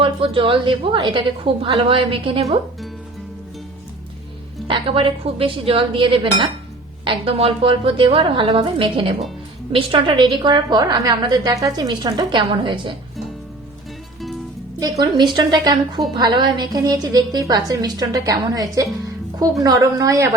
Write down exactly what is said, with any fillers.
অল্প জল দেবো আর এটাকে খুব ভালোভাবে মেখে নেব। একেবারে খুব বেশি জল দিয়ে দেবেন না, একদম অল্প অল্প দেবো আর ভালোভাবে মেখে নেব। মিশ্রণটা রেডি করার পর আমি আপনাদের দেখাচ্ছি মিশ্রণটা কেমন হয়েছে। দেখুন মিশ্রণটাকে আমি খুব ভালোভাবে মেখে নিয়েছি, দেখতেই পাচ্ছেন মিশ্রণটা কেমন হয়েছে। খুব নরম নয় আবার